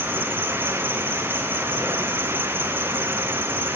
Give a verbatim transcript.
(no speech)